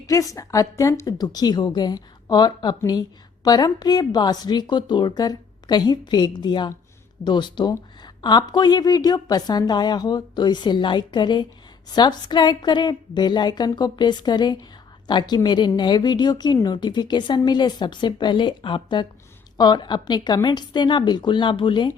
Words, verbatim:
कृष्ण अत्यंत दुखी हो गए और अपनी परम प्रिय बांसुरी को तोड़कर कहीं फेंक दिया। दोस्तों, आपको ये वीडियो पसंद आया हो तो इसे लाइक करें, सब्सक्राइब करें, बेल आइकन को प्रेस करें ताकि मेरे नए वीडियो की नोटिफिकेशन मिले सबसे पहले आप तक, और अपने कमेंट्स देना बिल्कुल ना भूलें।